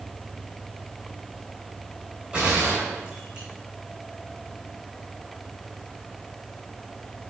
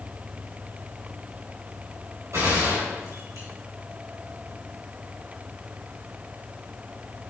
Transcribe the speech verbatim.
(no speech)